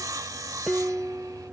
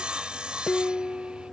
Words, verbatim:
(no speech)